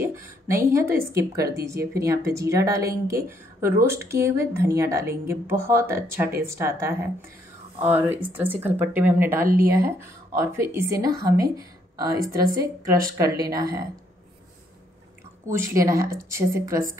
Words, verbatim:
नहीं है तो स्किप कर दीजिए। फिर यहाँ पे जीरा डालेंगे, रोस्ट किए हुए धनिया डालेंगे, बहुत अच्छा टेस्ट आता है। और इस तरह से खलपट्टे में हमने डाल लिया है और फिर इसे ना हमें इस तरह से क्रश कर लेना है, कूच लेना है, अच्छे से क्रश